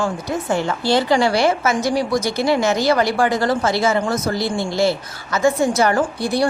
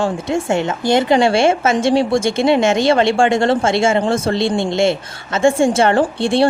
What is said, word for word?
வந்துட்டு செய்யலாம். ஏற்கனவே பஞ்சமி பூஜைக்குன்னு நிறைய வழிபாடுகளும் பரிகாரங்களும் சொல்லியிருந்தீங்களே, அதை செஞ்சாலும் இதையும்